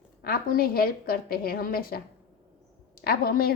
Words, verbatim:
आप उन्हें हेल्प करते हैं हमेशा, आप हमें